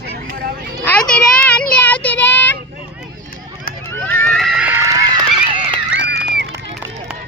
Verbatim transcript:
આવતી રે આનલી આવતી રે